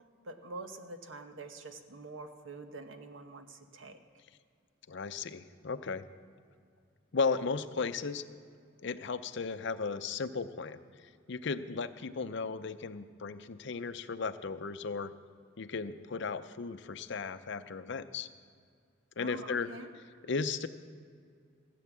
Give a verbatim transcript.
but most of the time there's just more food than anyone wants to take. I see. Okay. Well, at most places, it helps to have a simple plan. You could let people know they can bring containers for leftovers, or you can put out food for staff after events. And if Oh, there okay. is